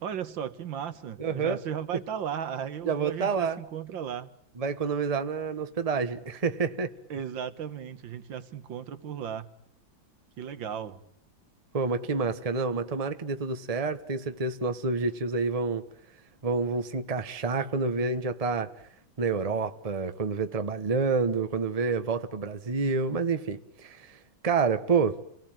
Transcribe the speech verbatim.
Olha só, que massa. Já, Aham. você já vai estar lá. Aí Já eu- vou a estar gente já se lá. encontra lá. Vai economizar na, na hospedagem. Exatamente, a gente já se encontra por lá. Que legal. Pô, mas que máscara. Não, mas tomara que dê tudo certo. Tenho certeza que nossos objetivos aí vão, vão, vão se encaixar quando vê a gente já tá na Europa, quando vê trabalhando, quando vê volta pro Brasil, mas enfim. Cara, pô.